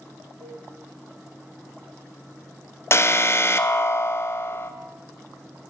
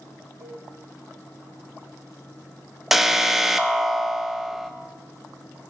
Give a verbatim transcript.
(no speech)